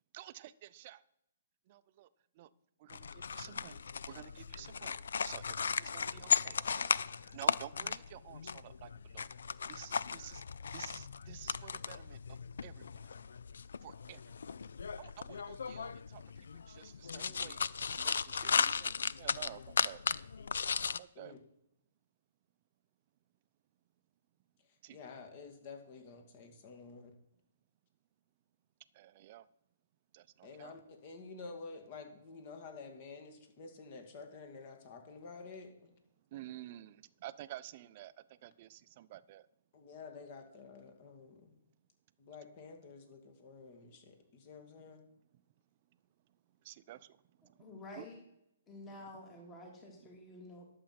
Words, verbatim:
Go take that shot. No, but look, look, we're gonna give you some weight. We're gonna give you some weight. So everything's gonna be okay. No, don't worry if your arms start up like a balloon. This is this is this is this is for the betterment of everyone. For everyone. Yeah, I, I want to go yell and talk to people just the same way. Yeah, no, okay. Okay. Yeah, it's definitely gonna take someone. Uh, yeah. That's no and, I'm, and you know what, like, you know how that man is missing that trucker and they're not talking about it? Mm, I think I've seen that. I think I did see something about that. Yeah, they got the um, Black Panthers looking for him and shit. You see what I'm saying? See, that's what. Right now in Rochester, you know,